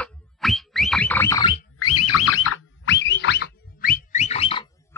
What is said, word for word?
(no speech)